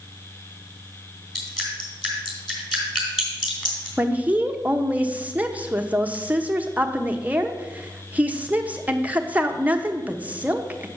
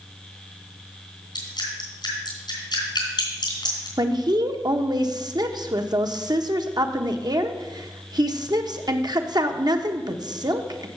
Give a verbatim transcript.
When he only snips with those scissors up in the air, he snips and cuts out nothing but silk